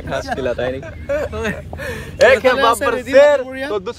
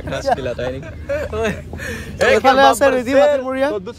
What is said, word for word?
খাস খেলা তাই নাকি? এই খেলা আছে রেডি মরিয়া।